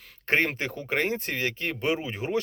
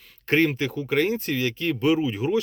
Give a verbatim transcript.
крім тих українців, які беруть гроші